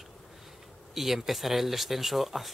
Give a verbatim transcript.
y empezaré el descenso hacia